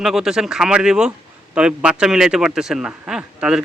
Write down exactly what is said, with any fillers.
করতেছেন খামার দিব, তবে বাচ্চা মিলাইতে পারতেছেন না, হ্যাঁ তাদের